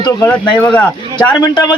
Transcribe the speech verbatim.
तो कळत नाही बघा. चार मिनिटामध्ये